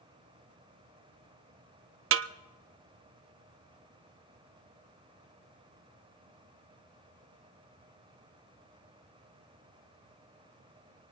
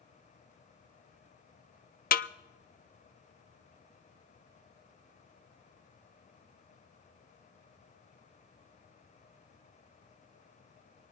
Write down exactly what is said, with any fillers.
(no speech)